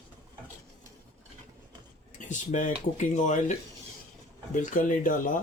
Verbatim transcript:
इसमें cooking oil बिल्कुल नहीं डाला।